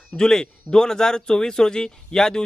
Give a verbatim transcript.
जुलै दोन हजार चोवीस रोजी या दिवशी